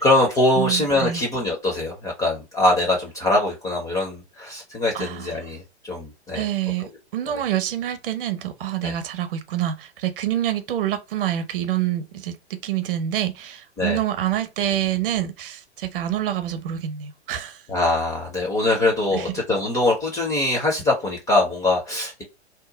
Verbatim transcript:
그러면 음 보시면은 네. 기분이 어떠세요? 약간 '아 내가 좀 잘하고 있구나.' 뭐 이런 생각이 드는지 아 아니 좀 네 네. 어떻게 어 운동을 네. 열심히 할 때는 더 '아 네. 내가 잘하고 있구나. 그래 근육량이 또 올랐구나.' 이렇게 이런 이제 느낌이 드는데 네. 운동을 안 할 때는 제가 안 올라가 봐서 모르겠네요. 아 네. 오늘 그래도 네. 어쨌든 운동을 꾸준히 하시다 보니까 뭔가 이